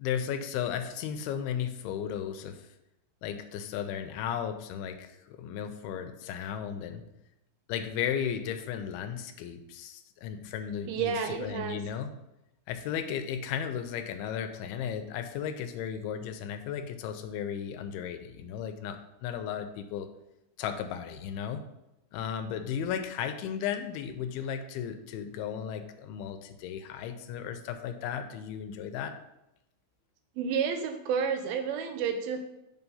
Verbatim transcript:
there's like so I've seen so many photos of like the Southern Alps and like Milford Sound and like very different landscapes and from the New Yeah, it Zealand, you has. know? I feel like it, it kind of looks like another planet. I feel like it's very gorgeous and I feel like it's also very underrated, you know? Like not not a lot of people talk about it, you know? Um, but do you like hiking then? Do you, would you like to to go on like multi-day hikes or stuff like that? Do you enjoy that? Yes, of course. I really enjoyed to.